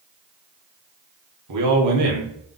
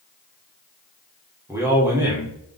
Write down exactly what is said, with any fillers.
We all went in.